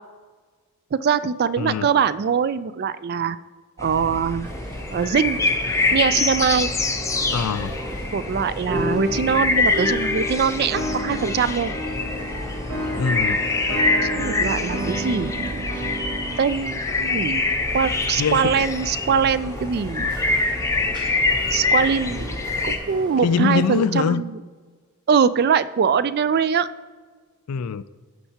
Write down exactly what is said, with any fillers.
Thực ra thì toàn những loại cơ bản thôi, một loại là uh, zinc, niacinamide, à. một loại là retinol, nhưng mà tớ dùng retinol nhẹ lắm, có hai phần trăm thôi. Ừ. Một loại là cái gì? Tên gì? Squalen, squalen cái gì? Squalene cũng một hai phần trăm. Ừ, cái loại của Ordinary á. Ừ.